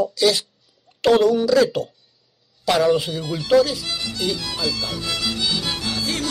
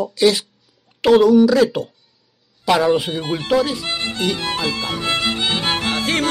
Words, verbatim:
Es todo un reto para los agricultores y alcaldes.